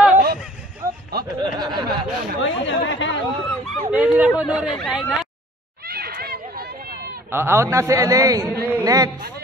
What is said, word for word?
Up. Oh, yun na. Pwede na ko no rin tayo na. Uh, out na si Elaine. Next.